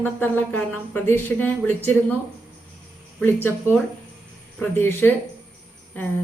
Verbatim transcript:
കണ്ടെത്താനുള്ള കാരണം പ്രതീക്ഷിനെ വിളിച്ചിരുന്നു. വിളിച്ചപ്പോൾ പ്രതീക്ഷ